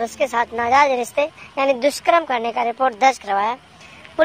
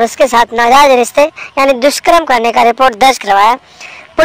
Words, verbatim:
उसके साथ नाजायज रिश्ते यानी दुष्कर्म करने का रिपोर्ट दर्ज करवाया।